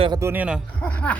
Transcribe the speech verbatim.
กับตัวนี้นะ